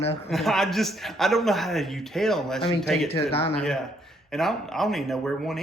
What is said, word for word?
No. I just, I don't know how you tell unless I mean, you take, take it to, to a diner. Yeah. And I don't, I don't even know where one is.